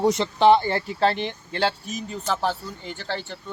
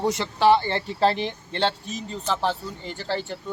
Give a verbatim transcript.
बघू शकता या ठिकाणी गेल्या तीन दिवसापासून हे जे काही चतुर